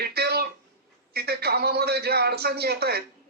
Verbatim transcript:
detail तिथे कामामध्ये ज्या अडचणी येत आहेत